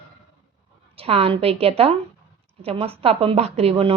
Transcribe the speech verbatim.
छानपैकी आता आता मस्त आपण भाकरी बनव